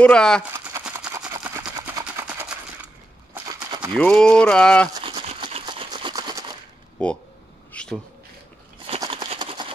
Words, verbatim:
Jura! Юра! О, что?